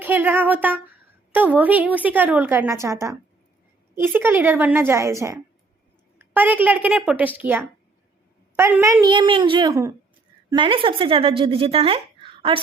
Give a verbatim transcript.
खेल रहा होता तो वो भी उसी का रोल करना चाहता। इसी का लीडर बनना जायज़ है। पर एक लड़के ने प्रोटेस्ट किया, पर मैं नियम में एंजॉय हूँ, मैंने सबसे ज़्यादा युद्ध जीता है और